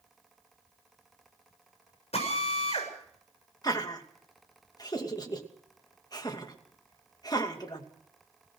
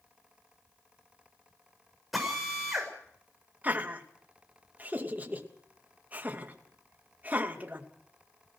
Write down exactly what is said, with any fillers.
Good one.